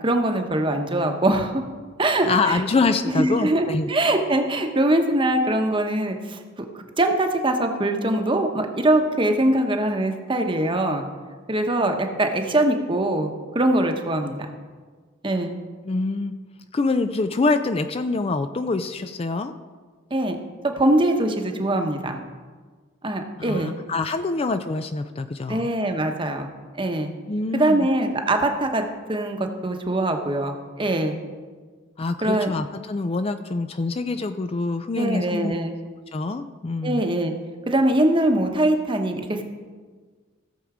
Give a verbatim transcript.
그런 거는 별로 안 좋아하고. 아 안 좋아하신다고? 네. 예. 로맨스나 그런 거는 그 극장까지 가서 볼 정도 막 이렇게 생각을 하는 스타일이에요. 그래서 약간 액션 있고 그런 거를 좋아합니다. 예. 음. 그러면 저 좋아했던 액션 영화 어떤 거 있으셨어요? 예. 저 범죄의 도시도 좋아합니다. 아 아. 예. 아 한국 영화 좋아하시나 보다. 그죠? 네. 맞아요. 예. 음. 그다음에 그 아바타 같은 것도 좋아하고요. 예. 아 그렇죠. 그런 아바타는 워낙 좀 전 세계적으로 흥행에 성공해서 네네네. 그죠? 음. 예예. 그다음에 옛날 뭐 타이타닉 이렇게